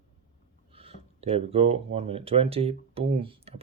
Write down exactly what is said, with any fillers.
There we go, one minute twenty, boom.